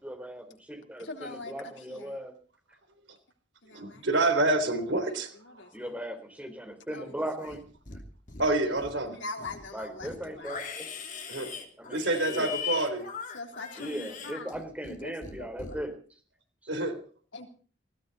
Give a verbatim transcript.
You ever have some shit that's been blocking on your ass? Did I ever have some what? You ever have some shit trying to spin the block on you? Oh yeah, all the time. Like this ain't that. This ain't that type of party. Yeah, this, I just came to dance for y'all. That's it.